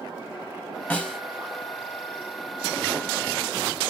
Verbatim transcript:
(no speech)